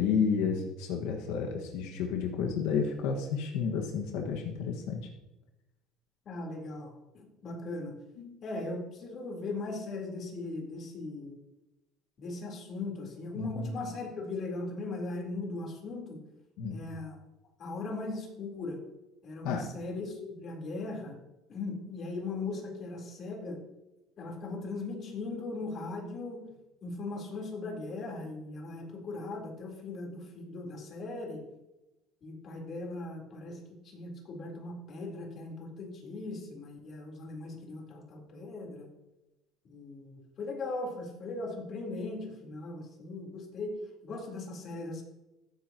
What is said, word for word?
sobre essa, esse tipo de coisa, daí eu fico assistindo, assim, sabe? Eu acho interessante. Ah, legal. Bacana. É, eu preciso ver mais séries desse, desse, desse assunto, assim. Uma última Uhum, série que eu vi legal também, mas aí muda o assunto, é uhum. A Hora Mais Escura. Era uma Ah, série sobre a guerra, e aí uma moça que era cega, ela ficava transmitindo no rádio informações sobre a guerra, e ela é procurada até o fim da, do, fi- do- da série. E o pai dela parece que tinha descoberto uma pedra que era importantíssima, e eh, os alemães queriam aquela tal pedra. E foi legal, foi, foi legal, surpreendente o final, assim, gostei. Gosto dessas séries,